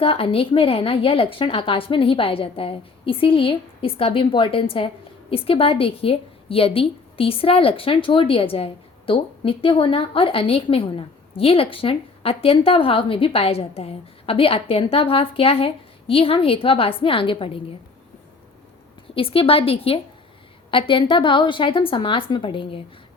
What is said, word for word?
का अनेक में रहना यह लक्षण आकाश में नहीं पाया जाता है, इसीलिए इसका भी इम्पोर्टेंस है। इसके बाद देखिए, यदि तीसरा लक्षण छोड़ दिया जाए तो नित्य होना और अनेक में होना, ये लक्षण अत्यंताभाव में भी पाया जाता है। अब ये अत्यंताभाव क्या है, ये हम हेत्वाभास में आगे पढ़ेंगे। इसके बाद देखिए, अत्यंताभाव शायद हम समास में पढ़ेंगे।